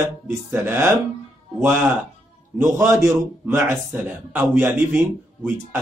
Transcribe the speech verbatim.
bisalam wa nughadiru ma'a salam, and we are living with